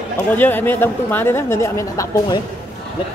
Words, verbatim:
Còn bao nhiêu em đâm tụ má đi đấy, nên em đã tạo cung ấy.